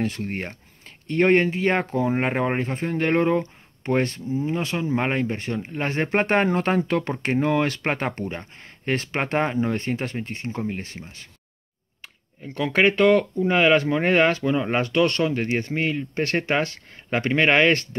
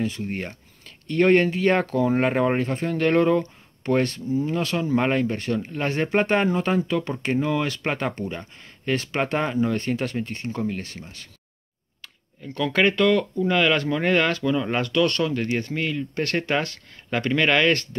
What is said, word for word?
en su día. Y hoy en día, con la revalorización del oro, pues no son mala inversión. Las de plata no tanto, porque no es plata pura, es plata novecientos veinticinco milésimas. En concreto, una de las monedas, bueno, las dos son de diez mil pesetas, la primera es de